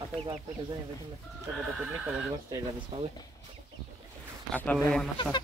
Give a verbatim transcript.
Apesar de desenho, vai ter uma coisa bonita, eu gosto dela, sabe? A tabela na